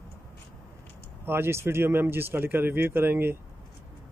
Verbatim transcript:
आज इस वीडियो में हम जिस गाड़ी का रिव्यू करेंगे